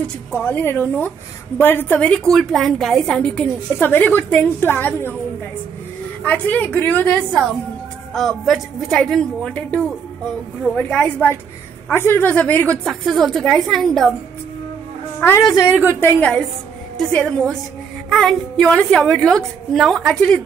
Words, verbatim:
to call it, I don't know, but it's a very cool plant, guys, and you can, it's a very good thing to have in your home, guys. Actually, I grew this um uh which which I didn't wanted to uh, grow it, guys, but actually it was a very good success also, guys, and um, and it was a very good thing, guys, to say the most. And you want to see how it looks now? Actually,